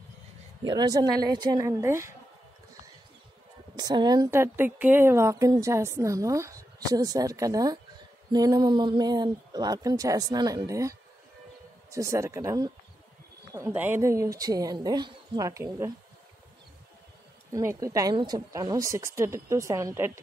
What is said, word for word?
ఈరోజు నా లేచానండి సెవెన్ థర్టీకి వాకింగ్ చేస్తున్నాను. చూసారు కదా, నేను మా మమ్మీ వాకింగ్ చేస్తున్నానండి. చూసారు కదా, ధైర్యం యూజ్ చేయండి వాకింగ్. మీకు టైం చెప్తాను, six thirty to seven thirty